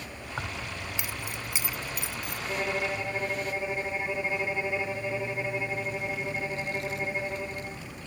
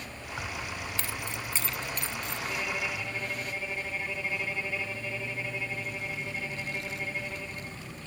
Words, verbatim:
(no speech)